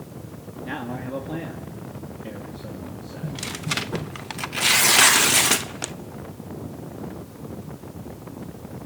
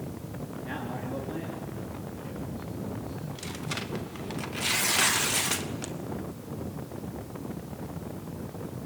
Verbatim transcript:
Now I have a plan. Here, so